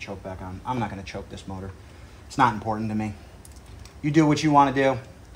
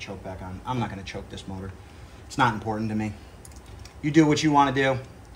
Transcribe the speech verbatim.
choke back on. I'm not going to choke this motor. It's not important to me. You do what you want to do.